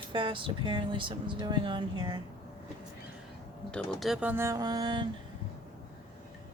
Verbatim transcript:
Fast, apparently something's going on here. Double dip on that one.